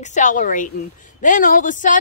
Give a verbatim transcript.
accelerating. Then all of a sudden,